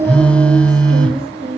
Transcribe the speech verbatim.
(no speech)